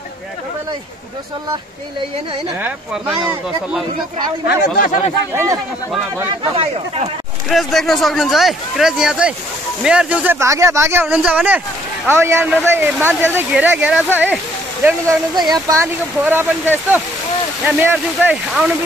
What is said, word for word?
तपाईलाई दो सल्लाह केही ल्याइएन हैन ए पर्दैन दो सल्लाह क्रेज देख्न सक्नुहुन्छ है क्रेज यहाँ चाहिँ मेयर ज्यू चाहिँ भाग्या भाग्या हुनुहुन्छ भने अब यहाँनिर चाहिँ मान्छेले चाहिँ घेरा घेरा छ है देख्न सक्नुहुन्छ यहाँ पानीको फोहरा पनि छ यस्तो यहाँ मेयर ज्यू चाहिँ आउनु